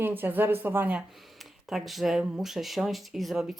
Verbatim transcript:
zarysowania. Także muszę siąść i zrobić